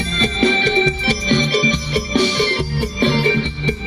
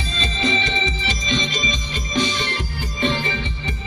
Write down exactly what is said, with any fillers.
(no speech)